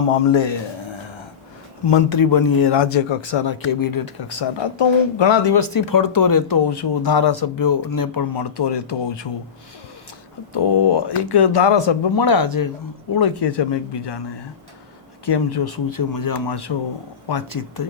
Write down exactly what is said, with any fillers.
મામલે મંત્રી બનીએ રાજ્ય કક્ષાના કેબિનેટ કક્ષાના તો હું ઘણા દિવસથી ફરતો રહેતો હોઉં છું, ધારાસભ્યોને પણ મળતો રહેતો હોઉં છું. તો એક ધારાસભ્ય મળ્યા છે, ઓળખીએ છીએ અમે એકબીજાને, કેમ છો, શું છે, મજામાં છો, વાતચીત થઈ.